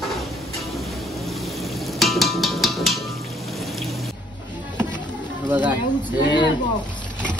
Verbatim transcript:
बघा हे